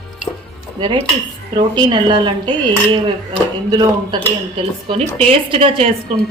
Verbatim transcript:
varieties protein వెళ్ళాలంటే ఏ ఎందులో ఉంటుంది అని తెలుసుకొని టేస్ట్గా చేసుకుంటే